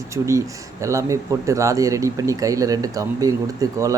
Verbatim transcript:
சுடி எல்லாமே போட்டு ராதையை ரெடி பண்ணி கையில் ரெண்டு கம்பையும் கொடுத்து கோலா